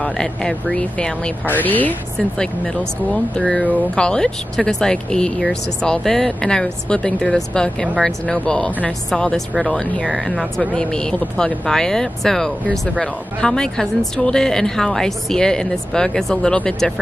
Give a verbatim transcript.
At every family party since like middle school through college. Took us like eight years to solve it. And I was flipping through this book in Barnes and Noble and I saw this riddle in here and that's what made me pull the plug and buy it. So here's the riddle. How my cousins told it and how I see it in this book is a little bit different.